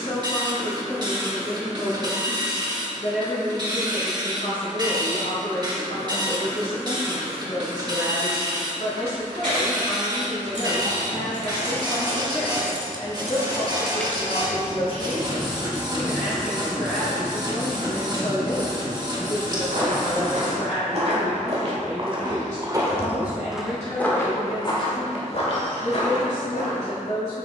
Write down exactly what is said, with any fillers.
So long as it's that every legitimate possibility operates on all the disciplines of but Mister K, on reading the note, has a six on the and still calls it the law of negotiation. You can ask him for actions to so good. This is a process for actions to be refused. And in return, they begin to with the smooths of those who